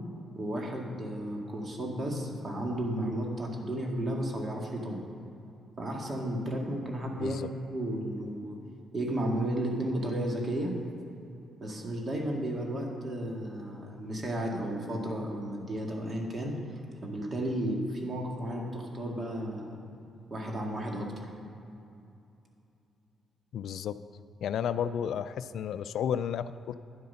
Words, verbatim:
وواحد آه، كورسات بس، فعنده المعلومات بتاعت الدنيا كلها بس ما بيعرفش يطبق. فأحسن تراك ممكن حد ياخده بالظبط. إنه يجمع ما بين الاتنين بطريقة ذكية. بس مش دايما بيبقى الوقت آه، مساعد أو فترة أو الماديات أو أيا كان. فبالتالي في مواقف معينة بتختار بقى واحد عن واحد أكتر. بالظبط، يعني انا برضو احس ان الصعوبه ان انا اخد كورس